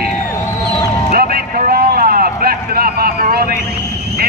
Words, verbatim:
Robin Corolla, blessed it up after running